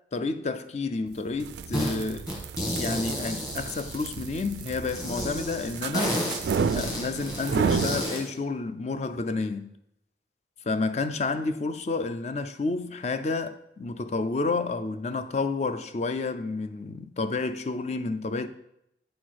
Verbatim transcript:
طريقة تفكيري وطريقة آه، يعني اكسب فلوس منين، هي بقت معتمدة ان انا آه، لازم انزل اشتغل اي شغل مرهق بدنيا. فما كانش عندي فرصة ان انا اشوف حاجة متطورة او ان انا اطور شوية من طبيعة شغلي، من طبيعة